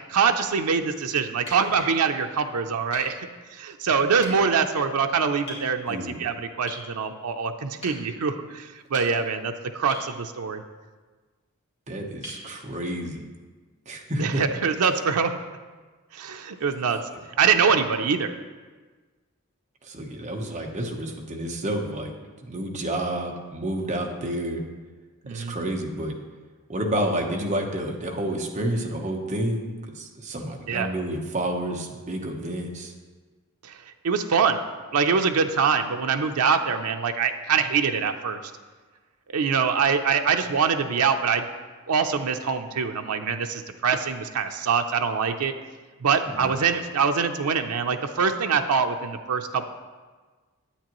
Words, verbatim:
consciously made this decision. Like, talk about being out of your comfort zone, right? So there's more to that story, but I'll kind of leave it there and like see if you have any questions, and I'll I'll, I'll continue. But yeah, man, that's the crux of the story. That is crazy. Yeah, it was nuts, bro. It was nuts. I didn't know anybody either. So yeah, that was like, that's a risk within itself. Like, new job, moved out there. That's crazy. But what about, like, did you like the that whole experience and the whole thing? Because some like yeah. one million followers, big events. It was fun. Like, it was a good time. But when I moved out there, man, like, I kind of hated it at first. You know, I, I, I just wanted to be out, but I also missed home too. And I'm like, man, this is depressing. This kind of sucks. I don't like it. But I was in I was in it to win it, man. Like, the first thing I thought within the first couple